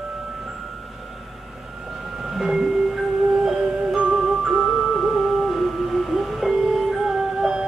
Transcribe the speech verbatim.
(no speech)